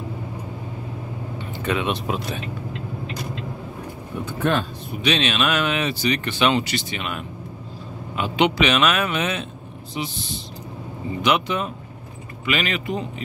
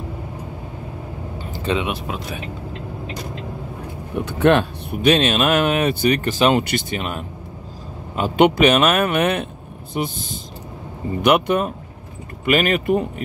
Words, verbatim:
Къде разпрате? Та така, студения наем е, се вика само чистия наем. А топлия наем е с водата, отоплението